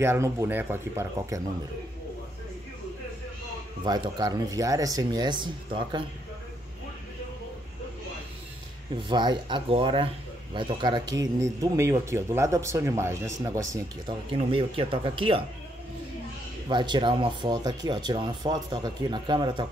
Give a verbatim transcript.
Enviar no boneco aqui para qualquer número. Vai tocar no enviar S M S, toca. Vai agora, vai tocar aqui do meio aqui, ó, do lado da opção de imagem, nesse negocinho aqui. Toca aqui no meio aqui, ó, toca aqui, ó. Vai tirar uma foto aqui, ó, tirar uma foto, toca aqui na câmera, toca